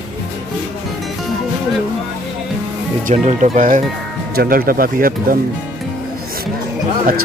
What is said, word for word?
ये जनरल टपा है, जनरल टपा भी है एकदम अच्छा।